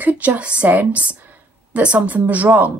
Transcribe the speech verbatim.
could just sense that something was wrong.